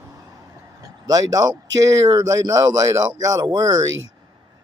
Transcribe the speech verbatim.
They don't care. They know they don't got to worry.